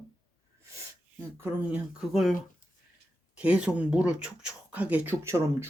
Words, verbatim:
그럼 그냥 그걸 계속 물을 촉촉하게 죽처럼